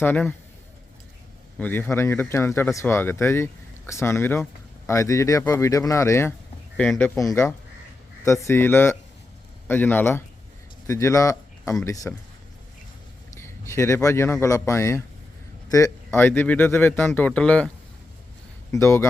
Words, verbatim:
ਸਾਰਿਆਂ ਨੂੰ ਵਧੀਆ ਫਾਰਮ YouTube ਚੈਨਲ ਤੁਹਾਡਾ ਸਵਾਗਤ ਹੈ ਜੀ ਕਿਸਾਨ ਵੀਰੋ। ਅੱਜ ਦੀ ਜਿਹੜੀ ਆਪਾਂ ਵੀਡੀਓ ਬਣਾ ਰਹੇ ਹਾਂ ਪਿੰਡ ਪੁੰਗਾ ਤਹਿਸੀਲ ਅਜਨਾਲਾ ਤੇ ਜ਼ਿਲ੍ਹਾ ਅੰਮ੍ਰਿਤਸਰ। ਸ਼ੇਰੇ ਭਾਜੀ ਉਹਨਾਂ ਕੋਲ ਆਪਾਂ ਆਏ ਹਾਂ ਤੇ ਅੱਜ ਦੀ ਵੀਡੀਓ ਦੇ ਵਿੱਚ ਤੁਹਾਨੂੰ ਟੋਟਲ ਦੋ